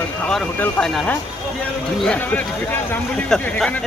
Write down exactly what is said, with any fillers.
খাবার হোটেল পায় না, হ্যাঁ